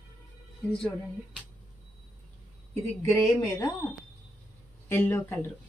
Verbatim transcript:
ఇది చూడండి, ఇది గ్రే మీద ఎల్లో కలర్.